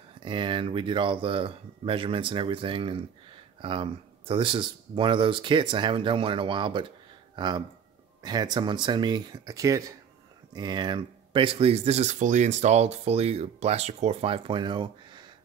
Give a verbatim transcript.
and we did all the measurements and everything. And um, so this is one of those kits. I haven't done one in a while, but uh, had someone send me a kit, and basically this is fully installed, fully Blaster Core five point oh.